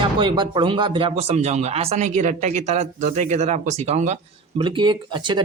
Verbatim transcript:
आपको एक बार पढ़ूंगा फिर आपको समझाऊंगा। ऐसा नहीं कि रट्टे की तरह तोते की तरह आपको सिखाऊंगा, बल्कि एक अच्छे